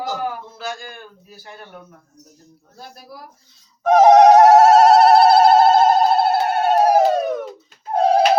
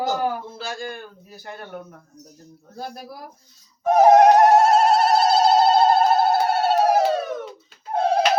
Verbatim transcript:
তোমরা আগে দিয়ে সাইডা লও না যা দেখো